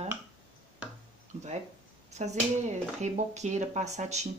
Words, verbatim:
Vai fazer reboqueira, passar tinta